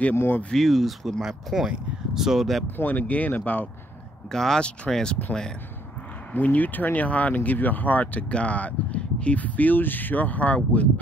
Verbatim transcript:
get more views with my point. So that point again about God's transplant. When you turn your heart and give your heart to God, He fills your heart with